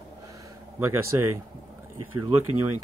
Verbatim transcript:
like I say, if you're looking, you ain't